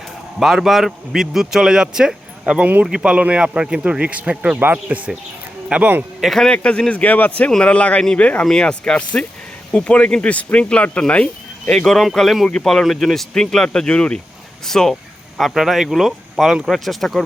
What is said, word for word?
বারবার বিদ্যুৎ চলে যাচ্ছে এবং মুরগি পালনে আপনার কিন্তু রিস্ক ফ্যাক্টর বাড়তেছে। এবং এখানে একটা জিনিস গ্যাপ আছে, ওনারা লাগাই নিবে, আমি আজকে আসছি। উপরে কিন্তু স্প্রিংকলারটা নাই, এই গরমকালে মুরগি পালনের জন্য স্প্রিংকলারটা জরুরি। সো আপনারা এগুলো পালন করার চেষ্টা করবেন।